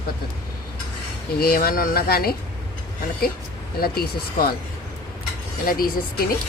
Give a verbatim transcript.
పోతుంది. ఇక ఏమైనా ఉన్నా కానీ మనకి ఇలా తీసేసుకోవాలి. ఇలా తీసేసుకుని